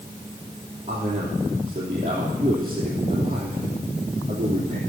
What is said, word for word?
Amen. So the hour would say the time of the repent.